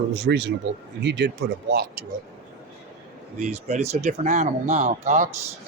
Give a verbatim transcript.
It was reasonable, and he did put a block to it. These, but it's a different animal now. Cox.